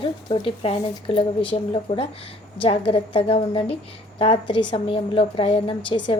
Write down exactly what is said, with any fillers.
తోటి ప్రయాణికుల విషయంలో కూడా జాగ్రత్తగా ఉండండి. రాత్రి సమయంలో ప్రయాణం చేసే